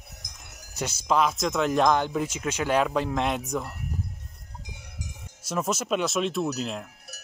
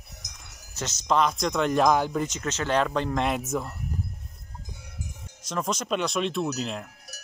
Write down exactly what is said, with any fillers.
C'è spazio tra gli alberi, ci cresce l'erba in mezzo. Se non fosse per la solitudine